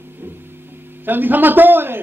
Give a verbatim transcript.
Sei un diffamatore!